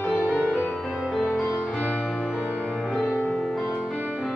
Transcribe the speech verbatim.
(no speech)